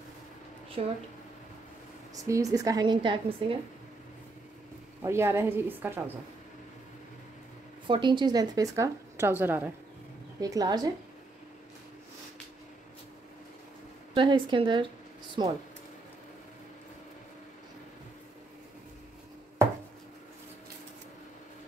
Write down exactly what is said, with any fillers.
Shirt, sleeves इसका hanging tag missing है, और ये आ रहा है जी इसका ट्राउज़र। फोर्टीन इंचज़ लेंथ पे इसका ट्राउज़र आ रहा है, एक लार्ज है, तो है इसके अंदर स्मॉल।